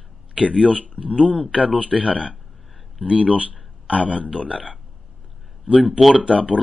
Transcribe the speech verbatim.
que Dios nunca nos dejará ni nos abandonará. No importa por